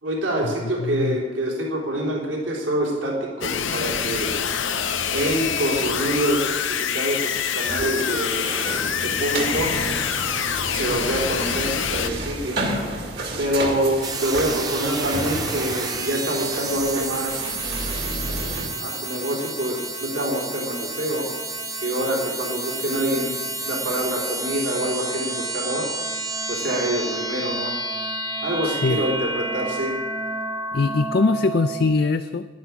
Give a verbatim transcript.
Ahorita el sitio que que estoy proponiendo en cliente es solo estático, o sea, que técnicos y medios especificados en sus canales de de público se los dé a conocer a decir, pero te voy a proponer también que si ya está buscando algo más a su negocio, pues metamos temas de S E O, que ahora que cuando busquen alguien la palabra comida o algo así en el buscador, pues sea el primero, ¿no? Algo así quiero Sí. interpretar, sí. ¿Y, y cómo se consigue eso?